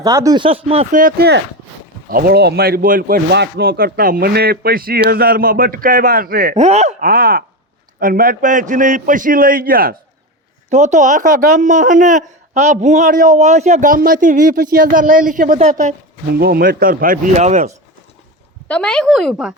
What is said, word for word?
જાદુ ચશ્મા છે કે હવળો મારી બોલ કોઈ વાત ન કરતા મને પચીસ હજાર માં બટકાવ્યા છે હા અને મારી પાસે ને પછી લઈ ગયા તો તો આખા ગામમાં હને આ ભુહાડીઓ વાળે છે ગામમાંથી વીસ પચીસ હજાર લઈ લેશે બધા થાય ગો મેં તાર ભાભી આવે તમે શું ઉભા